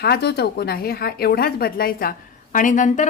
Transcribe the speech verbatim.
हा जो चौकोन आहे हा एवढाच बदलायचा आणि नंतर